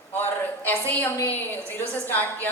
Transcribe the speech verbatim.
और ऐसे ही हमने जीरो से स्टार्ट किया।